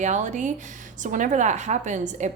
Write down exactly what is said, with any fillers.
reality. So whenever that happens, it